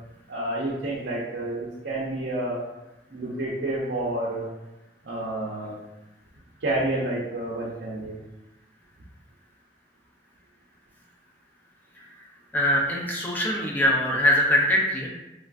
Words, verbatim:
Uh, you think like uh, this can be a lucrative or uh, career like uh, one can make? Uh, in social media or as a content creator?